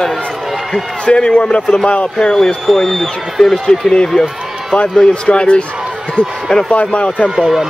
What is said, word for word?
Sammy warming up for the mile apparently is pulling the, the famous Jake Canavy of five million striders and a five mile tempo run.